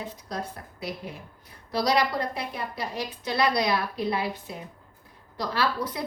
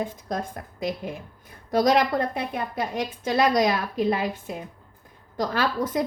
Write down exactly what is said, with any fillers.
Test कर सकते हैं। तो अगर आपको लगता है कि आपका एक्स चला गया आपकी लाइफ से, तो आप उसे